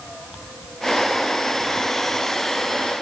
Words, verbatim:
(no speech)